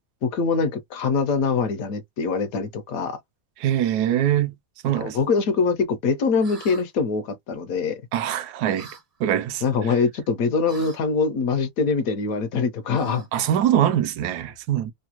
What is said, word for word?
僕もなんかカナダなまりだねって言われたりとか、へえ、そうなんですか。あと僕の職場は結構ベトナム系の人も多かったので、あ、はい。わかります。なんかお前ちょっとベトナムの単語混じってねみたいに言われたりとか、あ、そんなこともあるんですね。そうなん